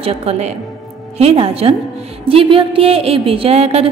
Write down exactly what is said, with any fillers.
যোগ কলে। হে ৰাজন, যি ব্যক্তিয়ে এই বিজয়া একাদশী